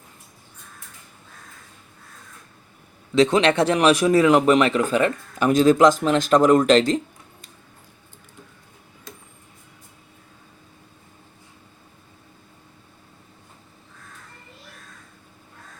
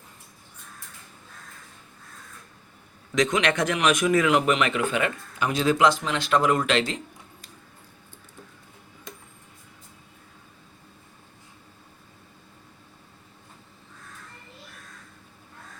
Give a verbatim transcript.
দেখুন এক হাজার নয়শো নিরানব্বই মাইক্রোফ্যারাড। আমি যদি প্লাস মাইনাসটা আবার উল্টাই দিই,